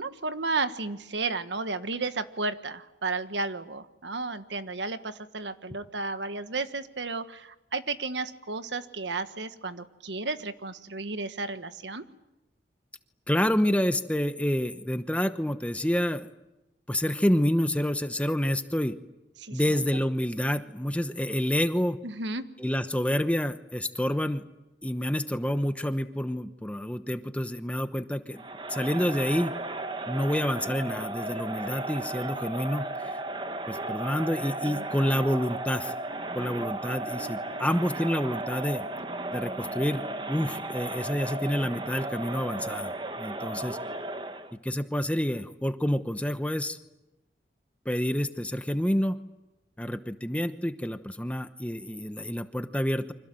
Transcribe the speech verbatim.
Una forma sincera, ¿no? De abrir esa puerta para el diálogo, ¿no? Entiendo, ya le pasaste la pelota varias veces, pero ¿hay pequeñas cosas que haces cuando quieres reconstruir esa relación? Claro, mira, este, eh, de entrada, como te decía, pues ser genuino, ser o ser ser honesto y Sí, desde cierto. la humildad. Muchas e el ego Ujú. y la soberbia estorban y me han estorbado mucho a mí por mu por algún tiempo. Entonces, me he dado cuenta que saliendo desde ahí no voy a avanzar en nada, desde la humildad y siendo genuino, pues perdonando y y con la voluntad, con la voluntad. Y si ambos tienen la voluntad de de reconstruir, uf, eh, esa ya se tiene la mitad del camino avanzado. Entonces, ¿y qué se puede hacer? Y o como consejo es pedir, este, ser genuino, arrepentimiento y que la persona y y la y la puerta abierta